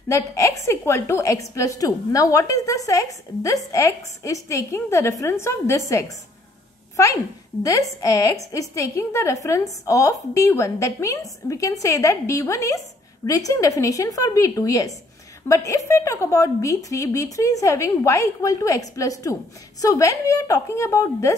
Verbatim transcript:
that x equal to x plus two. Now what is this x? This x is taking the reference of this x. Fine. This x is taking the reference of D one. That means we can say that D one is reaching definition for B two. Yes. But if we talk about B three, B three is having y equal to x plus two. So when we are talking about this